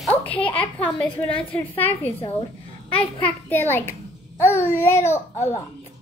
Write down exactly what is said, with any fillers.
Okay, I promise when I turn five years old, I practice like a little, a lot.